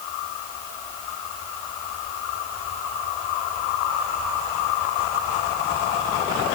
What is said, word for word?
(no speech)